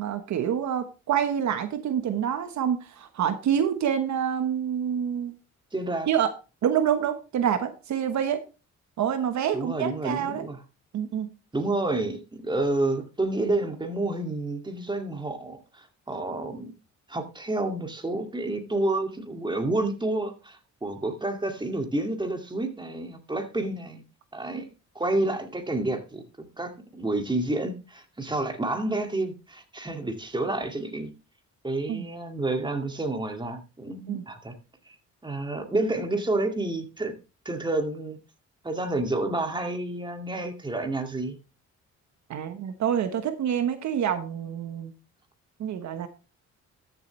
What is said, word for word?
Ờ, kiểu ờ, quay lại cái chương trình đó xong họ chiếu trên um, Trên rạp. chiếu ở đúng đúng đúng đúng trên rạp á, xê vê ấy. Ôi mà vé Đúng cũng rồi, đúng giá rồi, cao đấy. đúng rồi. Ừ, ừ. Đúng rồi, ờ, tôi nghĩ đây là một cái mô hình kinh doanh mà họ họ học theo một số cái tour, gọi là world tour của, của các ca sĩ nổi tiếng như Taylor Swift này, Blackpink này. Đấy, quay lại cái cảnh đẹp của các, các buổi trình diễn, sau lại bán vé thêm để chiếu lại cho những cái, Ừ, cái người đang muốn xem ở ngoài ra, cũng ừ. ảo thật. À, bên cạnh cái show đấy thì th thường thường thời gian rảnh rỗi bà hay à, nghe thể loại nhạc gì? À tôi thì tôi thích nghe mấy cái dòng cái gì gọi là